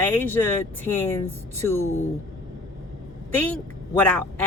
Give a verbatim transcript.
Asia tends to think without